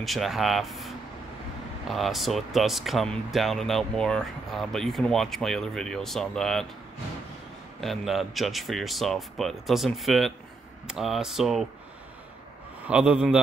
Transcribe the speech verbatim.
inch and a half, uh, so it does come down and out more, uh, but you can watch my other videos on that and uh, judge for yourself. But it doesn't fit, uh, so other than that,